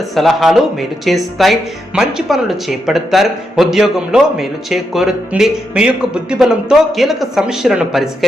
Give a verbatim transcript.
సలహాలు మేలు చేస్తాయి. మంచి పనులు చేపడతారు. ఉద్యోగంలో మేలు చేకూరుతుంది. మీ యొక్క బుద్ధి బలంతో కీలక సమస్యలను పరిష్కరి